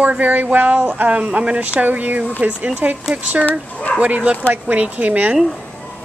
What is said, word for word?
very well. Um, I'm going to show you his intake picture, what he looked like when he came in.